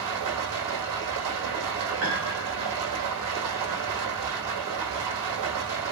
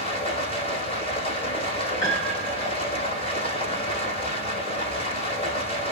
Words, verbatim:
(no speech)